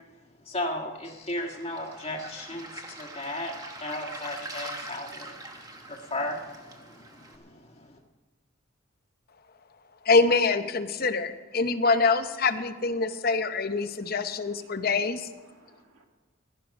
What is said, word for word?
So if there's no objections to that, those are the days I would prefer. Amen. Consider. Anyone else have anything to say or any suggestions for days?